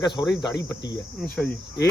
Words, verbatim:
ਸਹੁਰੇ ਦੀ ਦਾੜੀ ਪੱਟੀ ਹੈ। ਅੱਛਾ ਜੀ। ਇਹ